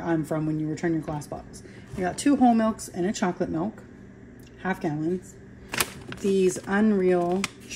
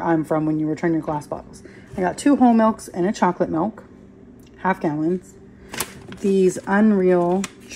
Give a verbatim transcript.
I'm from when you return your glass bottles. I got two whole milks and a chocolate milk, half gallons. These Unreal